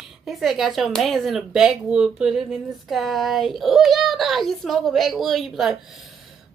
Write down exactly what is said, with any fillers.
He said, got your mans in the backwood, put it in the sky. Oh, y'all know how you smoke a backwood. You be like,